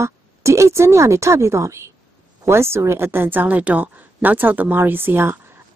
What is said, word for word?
ဒီအိတ်ကျင်းနေရနေထပြေးသွားပြီဝက်ဆိုရဲအတန်ကြားလိုက်တော့နောက်၆သမားရီစီက